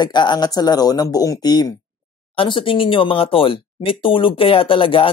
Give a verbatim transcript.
nag-aangat sa laro ng buong team. Ano sa tingin nyo mga tol? May tulog kaya talaga